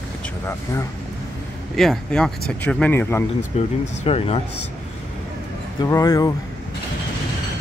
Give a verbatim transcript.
Picture of that now. But yeah, the architecture of many of London's buildings is very nice. The Royal